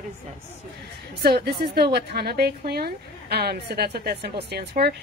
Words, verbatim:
What is this? So this is the Watanabe clan. Um, so that's what that symbol stands for.